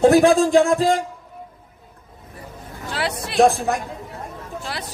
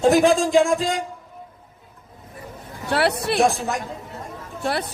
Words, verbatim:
অভিবাদন জানাতে জয়শ্রী জয়শ্রী